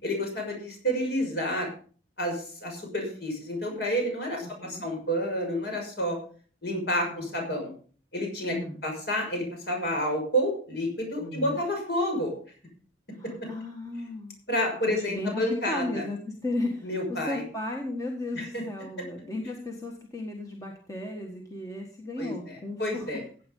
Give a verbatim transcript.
Ele gostava de esterilizar as as superfícies, então pra ele não era só passar Uhum. um pano, não era só limpar com sabão, ele tinha que Hum. passar ele passava álcool líquido e Uhum. botava fogo. Ah, Pra, por gente exemplo, bem a radical mesmo bancada. essa história. Meu O seu pai pai, meu Deus do céu, entre as pessoas que têm medo de bactérias e que esse Pois ganhou, é, com pois é.